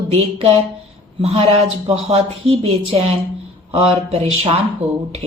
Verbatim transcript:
देखकर महाराज बहुत ही बेचैन और परेशान हो उठे।